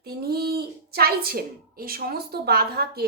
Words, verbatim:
তিনি চাইছেন এই সমস্ত বাধা